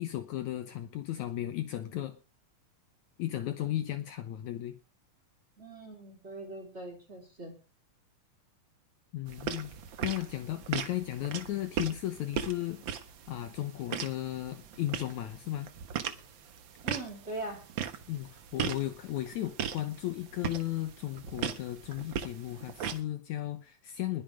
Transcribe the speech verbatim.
一首歌的长度至少没有一整个一整个综艺这样长嘛，对不对？嗯，对对对，确实。嗯，那讲到你刚才讲的那个天赐声音是啊中国的音综嘛，是吗？嗯，对呀、啊。嗯，我我有我也是有关注一个中国的综艺节目，它是叫《项目